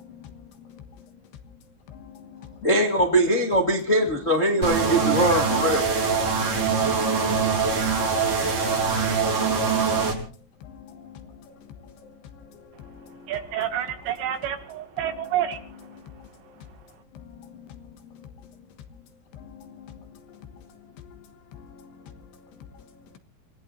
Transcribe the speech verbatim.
He ain't gonna be, he ain't gonna be Kendrick, so he ain't gonna get you harmed for real. Yes, tell Ernest to have that food table ready.